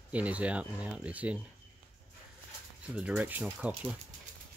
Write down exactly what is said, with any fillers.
in is out and out is in. So the directional coupler.